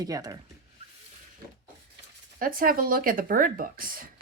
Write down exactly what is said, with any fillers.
together. Let's have a look at the bird books.